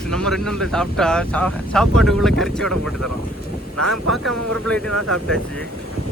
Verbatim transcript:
நம்ம ரெண்டு நாள்ல சாப்பிட்டா சா சாப்பாட்டுக்குள்ளே கரிச்சி விட போட்டு தரோம். நான் பார்க்காம ஒரு பிளேட்டு நான் சாப்பிட்டாச்சு.